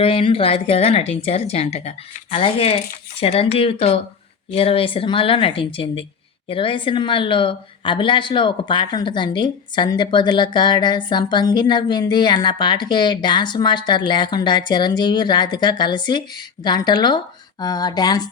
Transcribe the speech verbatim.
Heroine రాధికగా నటించారు జంటగా. అలాగే చిరంజీవితో ఇరవై సినిమాల్లో నటించింది. ఇరవై సినిమాల్లో అభిలాష్లో ఒక పాట ఉంటుందండి, సందె పొదల కాడ సంపంగి నవ్వింది అన్న పాటకే డాన్స్ మాస్టర్ లేకుండా చిరంజీవి రాధిక కలిసి గంటలో డ్యాన్స్